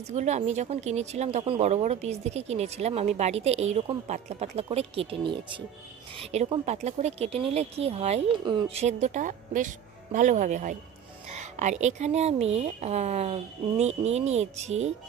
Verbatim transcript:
পিসগুলো আমি যখন কিনেছিলাম তখন বড় বড় পিস দেখে কিনেছিলাম। আমি বাড়িতে এই রকম পাতলা পাতলা করে কেটে নিয়েছি। এরকম পাতলা করে কেটে নিলে কি হয়, সেদ্ধটা বেশ ভালোভাবে হয়। আর এখানে আমি নিয়ে নিয়েছি